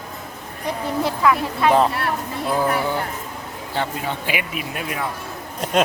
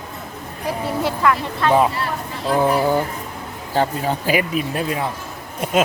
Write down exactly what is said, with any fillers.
เฮ็ดดินเฮ็ดทางเฮ็ดไข่เออจับพี่น้องเฮ็ดดินได้พี่น้อง